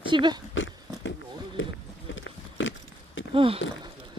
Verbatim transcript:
집에. 어.